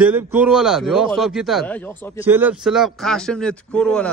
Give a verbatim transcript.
Kelib ko'rib oladi, yo'q hisob ketadi. Kelib sizlar qashimni etib ko'rib oladi.